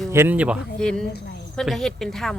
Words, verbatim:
เห็นอยู่บ่เห็นเพิ่นก็เฮ็ดเป็นถ้